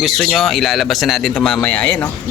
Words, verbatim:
gusto nyo, ilalabas na natin ito mamaya. Ayan, no?